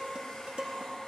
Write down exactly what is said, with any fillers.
(no speech)